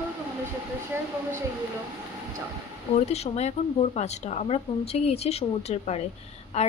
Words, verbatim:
তোমাদের সাথে শেয়ার করবো সেইগুলো। ঘড়িতে সময় এখন ভোর পাঁচটা। আমরা পৌঁছে গিয়েছি সমুদ্রের পাড়ে। আর